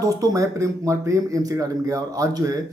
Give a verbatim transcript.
दोस्तों मैं Prem Kumar Prem MC garden गया और आज जो है